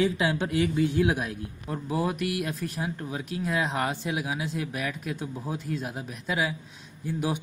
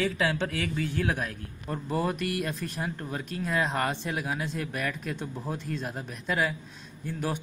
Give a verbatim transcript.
एक टाइम पर एक बीज ही लगाएगी और बहुत ही एफिशिएंट वर्किंग है। हाथ से लगाने से बैठ के तो बहुत ही ज़्यादा बेहतर है। जिन दोस्तों